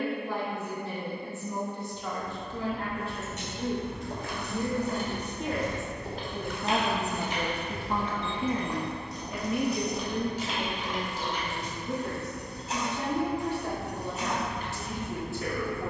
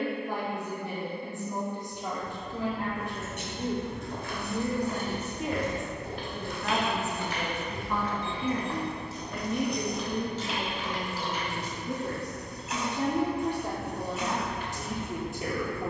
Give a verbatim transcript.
Bright light was admitted and smoke discharged through an aperture in the roof, as weird and scented spirits, for the traveling smugglers who haunt the Pyrenees had made this irrefutable coincidence rigorous, a genuine perceptible effect. Keep the terror for